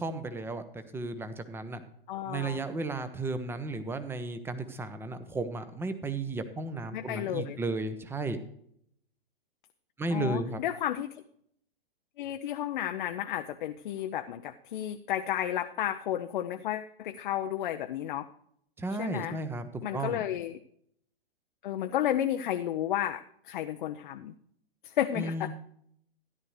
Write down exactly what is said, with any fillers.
ซ่อมไปแล้วอะ แต่คือหลังจากนั้นน่ะ อ๋ในระยะอ เวลาเทอมนั้น หรือว่าในการศึกษานั้นน่ะ ผมอะไม่ไปเหยียบห้องน้ไม่ำตรไปเลงนั้นอีกย เลย ใช่ ไม่อ๋อ เลยครับ ด้วยความที่ ที่ ที่ ที่ห้องน้ำนั้นมันอาจจะเป็นที่แบบเหมือนกับที่ไกล ๆ ลับตาคน คนไม่ค่อยไปเข้าด้วยแบบนี้เนาะ ใช่ ใช่ไหม? ใช่ครับ ถูกต้อง มันก็เลย เออ มันก็เลยไม่มีใครรู้ว่าใครเป็นคนทำ ใช่ไหมอืม คะ?